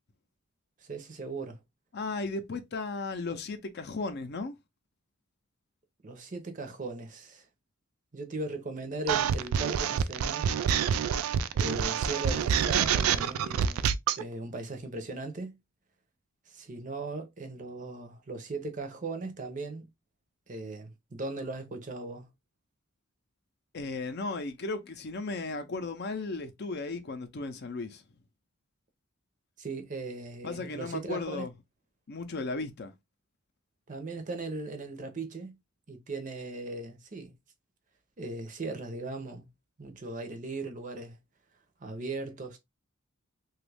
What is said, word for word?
Sí, sí, seguro. Ah, y después están los siete cajones, ¿no? Los siete cajones. Yo te iba a recomendar el, el parque nacional eh, Sierra de Izabal, que también tiene eh, un paisaje impresionante. Si no, en los, los siete cajones también. Eh, ¿dónde lo has escuchado vos? Eh, no, y creo que si no me acuerdo mal, estuve ahí cuando estuve en San Luis. Sí, Pasa eh, que no los me siete cajones acuerdo mucho de la vista. también está en el, en el Trapiche y tiene, sí, eh, sierras, digamos, mucho aire libre, lugares abiertos.